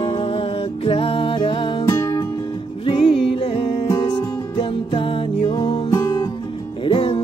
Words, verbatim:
Clara, riles de antaño,